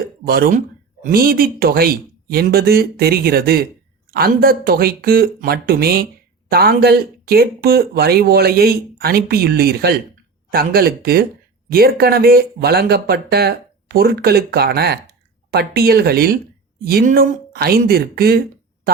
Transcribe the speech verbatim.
வரும் மீதி தொகை என்பது தெரிகிறது. அந்த தொகைக்கு மட்டுமே தாங்கள் கேட்பு வரைவோலையை அனுப்பியுள்ளீர்கள். தங்களுக்கு ஏற்கனவே வழங்கப்பட்ட பொருட்களுக்கான பட்டியல்களில் இன்னும் ஐந்திற்கு